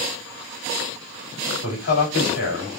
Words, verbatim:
So the cut off his hair.